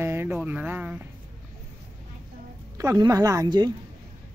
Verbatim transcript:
đồn mà ra. Các bạn mà làm chứ.